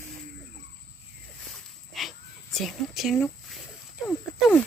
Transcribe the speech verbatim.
เสียงนกเสียงนกตุ้งกระตุ้ง